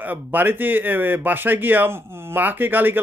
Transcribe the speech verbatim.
বাড়িতে বাসায় গিয়া মাকে গালি